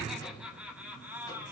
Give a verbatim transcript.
(no speech)